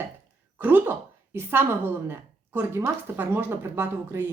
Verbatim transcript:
Круто? І саме головне, Корді Макс тепер можна придбати в Україні.